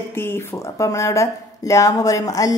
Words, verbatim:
ലത്തീഫു. അപ്പം നമ്മളവിടെ ലാമ് പറയുമ്പോൾ അൽ